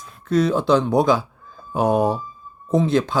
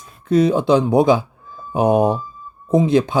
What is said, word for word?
그 어떤 뭐가 어 공기의 파